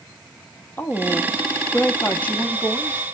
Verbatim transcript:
Oh, but I thought you weren't going.